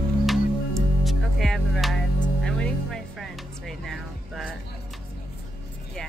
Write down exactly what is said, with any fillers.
Okay, I've arrived. I'm waiting for my friends right now, but yeah.